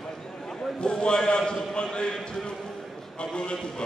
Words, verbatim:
kowa ya san matsayin Tinubu a gwamnati ba.